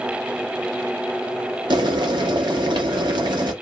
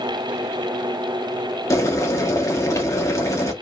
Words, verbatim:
(no speech)